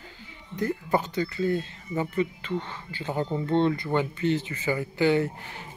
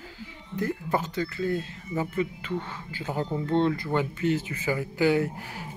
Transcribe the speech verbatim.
des porte-clés d'un peu de tout, du Dragon Ball, du One Piece, du Fairy Tail,